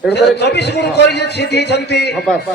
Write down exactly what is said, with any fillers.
ଚବିଶ ଗୁରୁ କରି ସିଦ୍ଧି